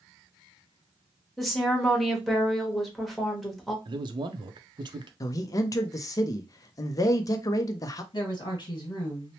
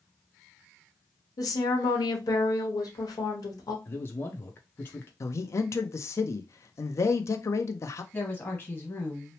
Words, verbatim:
The ceremony of burial was performed with all. There was one hook which would. So he entered the city, and they decorated the house. There was Archie's room.